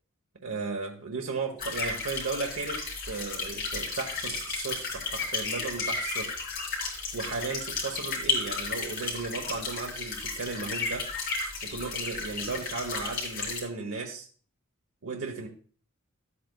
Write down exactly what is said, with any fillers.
آه، ودي بيسموها ق- يعني حرفيا الدولة كانت آه، تحت الصفر حرفيا، بدأوا تحت الصفر. وحاليا شوف وصلوا لإيه، يعني لو قدروا إن برضه عندهم عدد السكان المهول ده، وكلهم يعني دولة بتتعامل مع عدد المهول ده من الناس، وقدرت